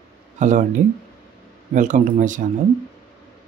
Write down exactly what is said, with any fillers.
Hello అండి, welcome to my channel.